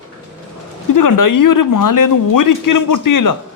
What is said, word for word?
ഇത് കണ്ടോ, ഈ ഒരു മാലയൊന്നും ഒരിക്കലും പൊട്ടിയില്ല.